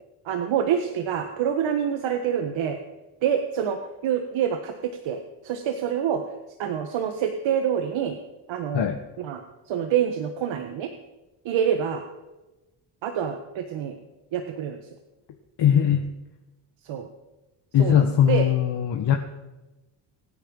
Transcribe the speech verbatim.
あのもうレシピがプログラミングされてるんで、でその言えば買ってきて、そしてそれをあのその設定通りにあの、はい、まあそのレンジの庫内にね入れれば、あとは別にやってくれるんですよ。えー、そう。そうで、じゃあそのや